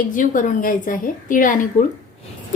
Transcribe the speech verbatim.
एकजीव करून घ्यायचा आहे तीळ आणि गूळ.